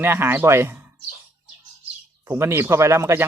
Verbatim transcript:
เนี่ยหายบ่อยผมก็หนีบเข้าไปแล้วมันก็ยัง